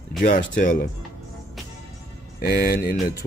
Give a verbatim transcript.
Josh Taylor. And in the